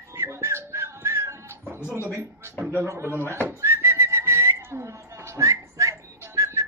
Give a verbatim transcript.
Gusto mo tubig? Maglalaro ka ba mamaya? Hmm.